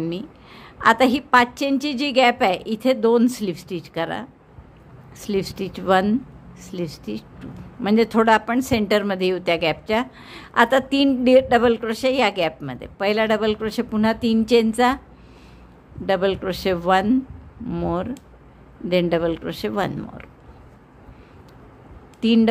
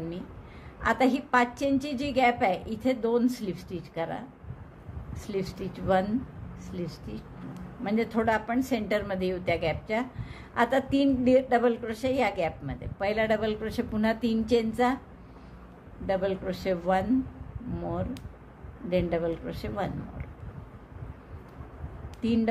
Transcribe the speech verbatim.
मी आता ही पाच चेनची जी गॅप आहे इथे दोन स्लीव स्टिच करा, slew stitch one, slew stitch to, म्हणजे थोडं आपण सेंटरमध्ये येऊ त्या गॅपच्या. आता तीन डी डबल क्रोशे या गॅपमध्ये, पहिला डबल क्रोशे पुन्हा तीन चेनचा, double crochet one more, then double crochet one more, तीन